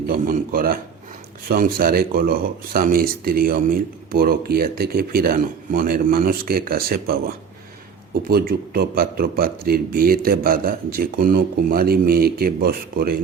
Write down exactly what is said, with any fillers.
দমন করা, সংসারে কলহ, স্বামী স্ত্রী অমিল, পরকীয়া থেকে ফিরানো, মনের মানুষকে কাছে পাওয়া, উপযুক্ত পাত্রপাত্রীর বিয়েতে বাধা, যে কোনো কুমারী মেয়েকে বশ করে